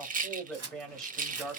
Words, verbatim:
A hole that vanished in dark